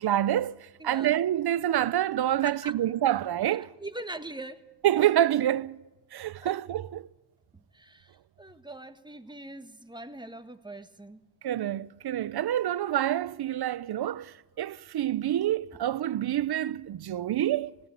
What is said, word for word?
Gladys. And Yeah, then there's another doll that she brings up, right? even uglier. Even uglier. Oh God, Phoebe is one hell of a person. Correct, correct. And I don't know why I feel like, you know, if Phoebe uh, would be with Joey,